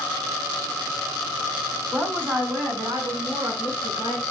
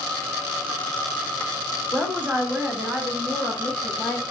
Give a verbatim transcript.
Well was I aware that I was more uplifted by